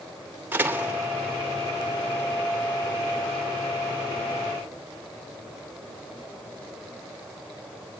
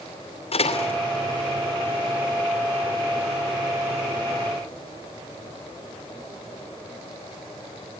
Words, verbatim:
(no speech)